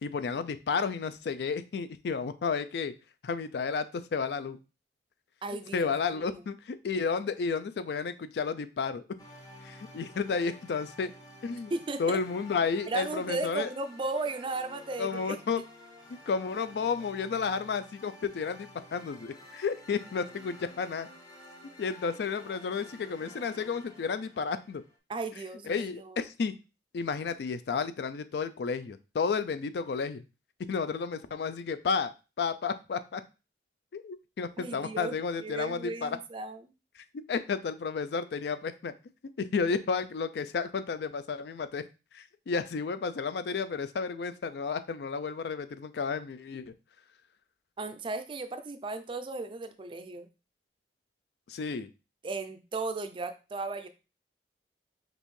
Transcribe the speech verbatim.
y ponían los disparos y no sé qué, y, y vamos a ver que a mitad del acto se va la luz. Ay, se Dios. va la luz, y dónde, y dónde se pueden escuchar los disparos. Y entonces todo el mundo ahí, el profesor como unos bobos y unas armas de... como, unos, como unos bobos moviendo las armas así como que estuvieran disparándose y no se escuchaba nada. Y entonces el profesor dice que comiencen a hacer como si estuvieran disparando. Ay, Dios mío. Imagínate, y estaba literalmente todo el colegio, todo el bendito colegio, y nosotros comenzamos así que pa, pa, pa, pa, y comenzamos Ay, Dios, a hacer como si estuviéramos disparando. Hasta el profesor tenía pena. Y yo digo, lo que sea con tal de pasar mi materia. Y así voy a pasar la materia, pero esa vergüenza no, no la vuelvo a repetir nunca más en mi vida. Sabes que yo participaba en todos esos eventos del colegio. Sí. En todo, yo actuaba, yo